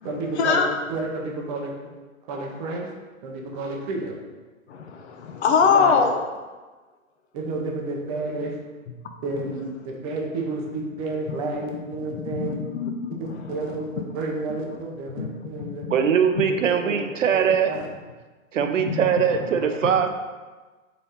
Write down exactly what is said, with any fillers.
Some people call it, some people call it, call it crank, some people call it credo. Oh! There's no difference in Spanish. Then the Spanish people who speak Spanish, Latin, you know what I'm saying? It's very different. But Nuvi, can we tie that? Can we tie that to the five?